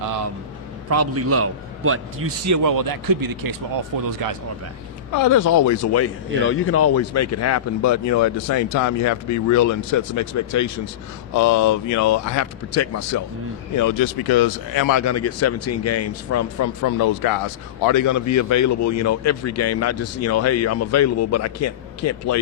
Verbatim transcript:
um, probably low. But do you see a world where that could be the case where all four of those guys are back? Uh, there's always a way. You yeah. know, you can always make it happen, but, you know, at the same time, you have to be real and set some expectations of, you know, I have to protect myself. Mm. You know, just because am I going to get seventeen games from, from, from those guys? Are they going to be available, you know, every game? Not just, you know, hey, I'm available, but I can't can't play